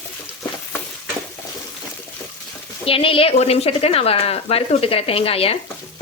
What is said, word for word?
எண்ணெயிலே ஒரு நிமிஷத்துக்கு நான் வறுத்து விட்டுக்கிறேன் தேங்காயை.